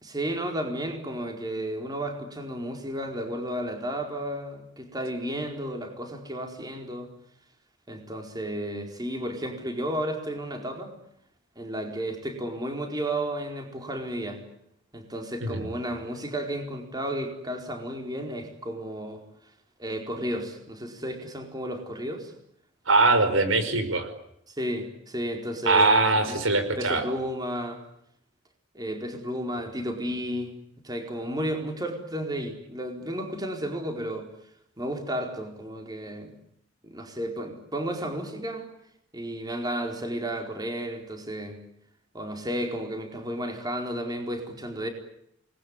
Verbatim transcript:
Sí, no, también como que uno va escuchando música de acuerdo a la etapa que está viviendo, las cosas que va haciendo. Entonces, sí, por ejemplo, yo ahora estoy en una etapa en la que estoy como muy motivado en empujar mi vida. Entonces, como Ujú. una música que he encontrado que calza muy bien es como eh, corridos. No sé si sabéis que son como los corridos. Ah, desde México. Sí, sí, Ah, sí entonces se lo he Peso escuchado. Pluma, eh, Peso Pluma, Tito Pi, ¿cachai? Como muy- muchos artistas de ahí. Lo vengo escuchando hace poco, pero me gusta harto, como que, no sé, pon- pongo esa música y me dan ganas de salir a correr, entonces, o no sé, como que mientras voy manejando también voy escuchando eso.